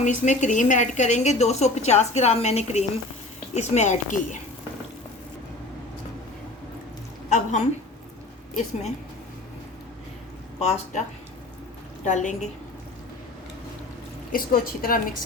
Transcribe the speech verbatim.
हम इसमें cream add करेंगे। दो सौ पचास ग्राम मैंने क्रीम इसमें ऐड की है। अब हम इसमें पास्ता डालेंगे, इसको अच्छी तरह मिक्स